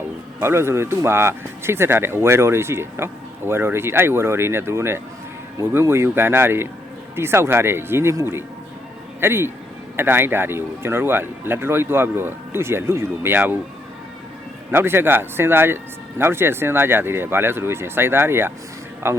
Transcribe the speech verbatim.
ဘာလို့လဲဆိုတော့သူ့မှာချိတ်ဆက်ထားတဲ့အဝယ်တော်တွေရှိတယ်နော်အဝယ်တော်တွေရှိအဲ့အဝယ်တော်တွေနဲ့သူတို့နဲ့ငွေပွင့်ငွေယူကဏ္ဍတွေတိဆောက်ထားတဲ့ရင်းနှီးမှုတွေအဲ့ဒီအတိုင်းအတာတွေကိုကျွန်တော်တို့ကလက်တလောကြီးသွားပြီးတော့သူ့ရှိရလူယူလို့မရဘူးနောက်တစ်ချက်ကစဉ်းစားနောက်တစ်ချက်စဉ်းစားကြသေးတယ်ဘာလဲဆိုလို့ရှိရင်စိုက်သားတွေက